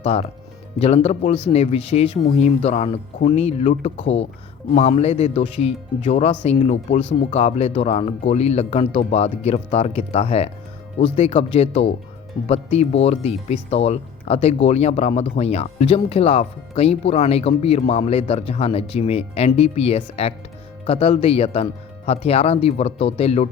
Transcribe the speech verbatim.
ਤਾਰ ਜਲੰਧਰ ਪੁਲਿਸ ਨੇ ਵਿਸ਼ੇਸ਼ ਮੁਹਿੰਮ ਦੌਰਾਨ ਖੂਨੀ ਲੁੱਟ ਖੋਹ ਮਾਮਲੇ ਦੇ ਦੋਸ਼ੀ ਜੋਰਾ ਸਿੰਘ ਨੂੰ ਪੁਲਿਸ ਮੁਕਾਬਲੇ ਦੌਰਾਨ ਗੋਲੀ ਲੱਗਣ ਤੋਂ ਬਾਅਦ ਗ੍ਰਿਫਤਾਰ ਕੀਤਾ ਹੈ। ਉਸ ਦੇ ਕਬਜ਼ੇ ਤੋਂ ਬੱਤੀ ਬੋਰ ਦੀ ਪਿਸਤੌਲ ਅਤੇ ਗੋਲੀਆਂ ਬਰਾਮਦ ਹੋਈਆਂ। ਮੁਲਜ਼ਮ ਖਿਲਾਫ ਕਈ ਪੁਰਾਣੇ ਗੰਭੀਰ ਮਾਮਲੇ ਦਰਜ ਹਨ, ਜਿਵੇਂ N D P S act, ਕਤਲ ਦੇ ਯਤਨ, ਹਥਿਆਰਾਂ ਦੀ ਵਰਤੋਂ ਤੇ ਲੁੱਟ